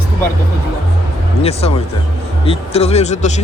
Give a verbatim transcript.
Tu bardzo chodziło. Niesamowite. I rozumiem, że do